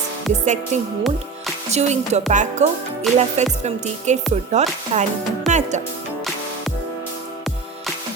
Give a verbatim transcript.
dissecting wound, chewing tobacco, ill effects from decayed food dot, and matter.